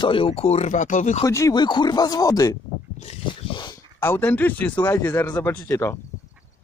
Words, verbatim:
stoją, kurwa, powychodziły, kurwa, z wody. Autentycznie, słuchajcie, zaraz zobaczycie to.